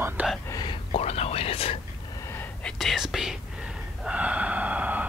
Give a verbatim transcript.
on the coronavirus H S P uh,